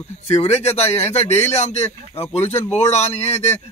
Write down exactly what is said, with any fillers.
sewerage येता हें daily आमचे पोल्युशन बोर्ड आनी हे ते